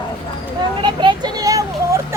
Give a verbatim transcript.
எங்களுடைய பிரச்சனையை